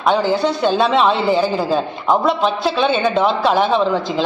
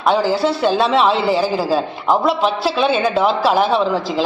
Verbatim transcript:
அதோட எசன்ஸ் எல்லாமே ஆயிலில் இறங்கிடுங்க. அவ்வளோ பச்சை கலர் என்ன டார்க் அழகாக வரும்னு வச்சுங்களேன்.